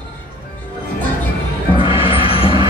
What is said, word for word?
(no speech)